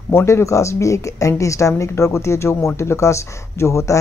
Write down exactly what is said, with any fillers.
मोन्टेलुकास भी एक antihistaminic drug होती है, जो मोन्टेलुकास जो होता है